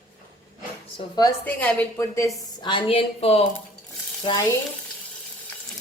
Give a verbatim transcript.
So first thing I will put this onion for frying.